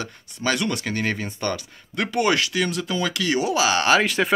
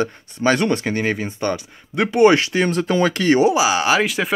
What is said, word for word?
Mais uma Scandinavian Stars. Depois temos então aqui, olá, Aris